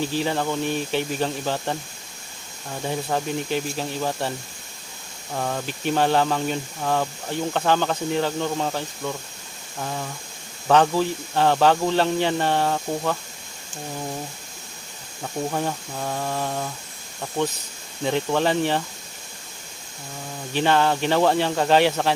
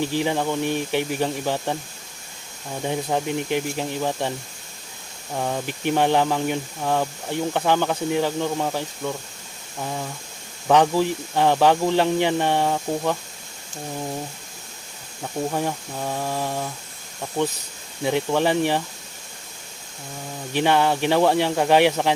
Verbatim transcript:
Higilan ako ni kaibigang Ibatan uh, dahil sabi ni kaibigang Ibatan uh, biktima lamang yun. Uh, yung kasama kasi ni Ragnar mga ka-explore, uh, bago, uh, bago lang niya nakuha. Uh, nakuha niya. Uh, tapos niritualan niya. Uh, gina, ginawa niya ang kagaya sa kanya.